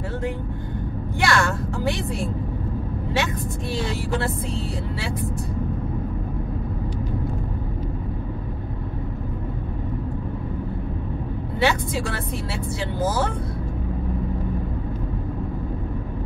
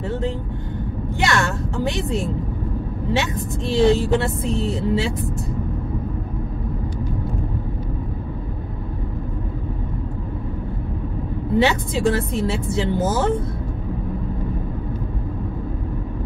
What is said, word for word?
building. Yeah, amazing. Next, you're gonna see next next you're gonna see Next Gen Mall.